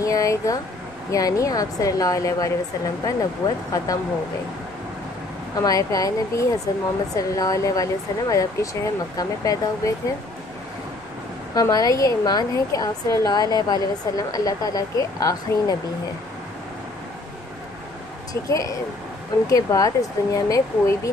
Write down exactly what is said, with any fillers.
नहीं आएगा, यानी आप सल्लल्लाहु अलैहि वसल्लम पर नबूवत ख़त्म हो गई। हमारे प्यारे नबी हज़रत मोहम्मद सल्लल्लाहु अलैहि वसल्लम अरब के शहर मक्का में पैदा हुए थे। हमारा ये ईमान है कि आप सल्लल्लाहु अलैहि वसल्लम अल्लाह ताला के आखिरी नबी हैं। ठीक है, उनके बाद इस दुनिया में कोई भी